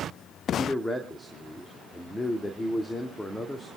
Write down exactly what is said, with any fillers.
Peter read this news and knew that he was in for another